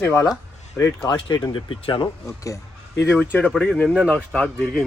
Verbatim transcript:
ఇవాళ rate cost item తెప్పించాను. Okay, ఇది వచ్చేటప్పటికి నిన్న నాకు స్టాక్ తిరిగింది.